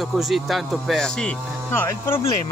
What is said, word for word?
Così tanto per... Sì, no, il problema